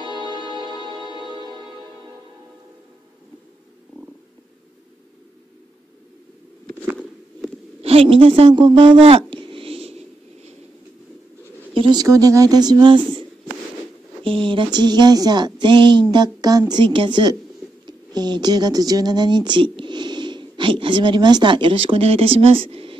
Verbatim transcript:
はい、皆さんこんばんは。よろしくお願いいたします。えー、拉致被害者全員奪還ツイキャス、えー、じゅうがつじゅうしちにち、はい、始まりました。よろしくお願いいたします。